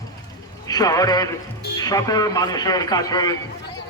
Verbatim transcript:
শহরের সকল মানুষের কাছে